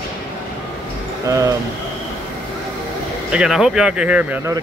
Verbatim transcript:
Um, again, I hope y'all can hear me. I know the